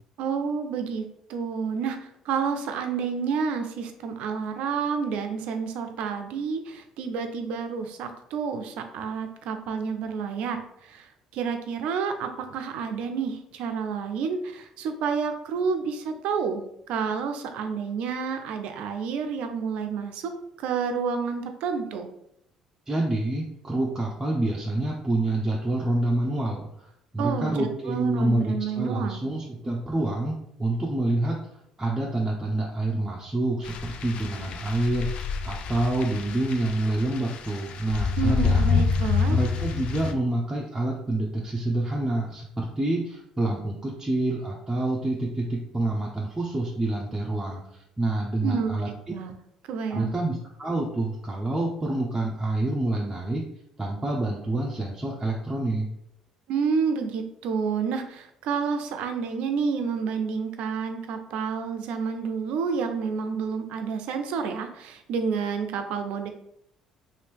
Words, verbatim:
Oh, begitu. Nah, kalau seandainya sistem alarm dan sensor tadi tiba-tiba rusak tuh saat kapalnya berlayar, kira-kira apakah ada nih cara lain supaya kru bisa tahu kalau seandainya ada air yang mulai masuk ke ruangan tertentu? Jadi, kru kapal biasanya punya jadwal ronda manual. Mereka Oh, rutin jadwal ronda memeriksa manual. langsung setiap ruang untuk melihat ada tanda-tanda air masuk seperti genangan air atau dinding yang mulai lembab tuh. Nah, Hmm, kadang baiklah. mereka juga memakai alat pendeteksi sederhana seperti pelampung kecil atau titik-titik pengamatan khusus di lantai ruang. Nah, dengan Hmm, alat ini baiklah. Kebayang. mereka bisa tahu tuh kalau permukaan air mulai naik tanpa bantuan sensor elektronik. Hmm, begitu. Nah, kalau seandainya nih membandingkan kapal zaman dulu yang memang belum ada sensor ya, dengan kapal modern